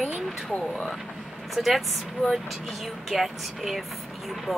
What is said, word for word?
train tour. So that's what you get if you book